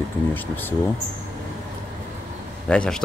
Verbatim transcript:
Конечно, всего. Знаете, а что